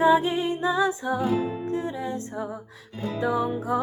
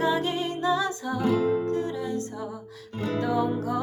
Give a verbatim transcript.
생각이 나서 그래서 했던 거